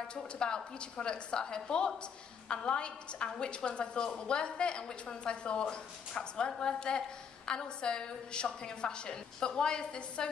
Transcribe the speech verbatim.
I talked about beauty products that I had bought and liked, and which ones I thought were worth it and which ones I thought perhaps weren't worth it, and also shopping and fashion. But why is this so